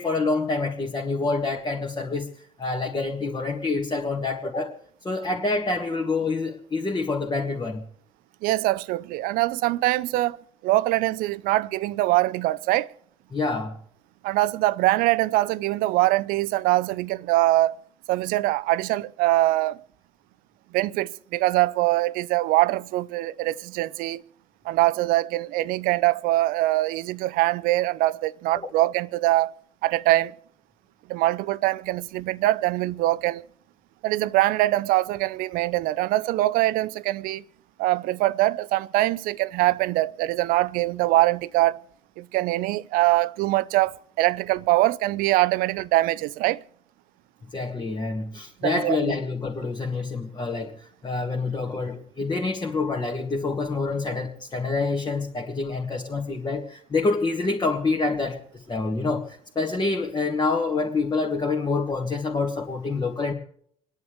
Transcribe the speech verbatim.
for a long time at least, and you want that kind of service, uh, like guarantee warranty itself on that product. So at that time you will go eas- easily for the branded one. Yes, absolutely. And also sometimes uh, local items is not giving the warranty cards, right? Yeah. And also the branded items also giving the warranties, and also we can uh, sufficient additional uh, benefits because of uh, it is a waterproof re- resistancy, and also the can any kind of uh, uh, easy to hand wear, and also that not broken to the at a time. The multiple time you can slip it out, then will broken. That is a branded items also can be maintained that, and also local items can be uh, preferred that. Sometimes it can happen that that is a not giving the warranty card. If can any uh, too much of electrical powers can be automatical damages, right? Exactly, and That is that's where like local producer needs im- uh, like uh, when we talk about if they need improvement. Like if they focus more on standard- standardizations, packaging, and customer feedback, they could easily compete at that level. You know, especially uh, now when people are becoming more conscious about supporting local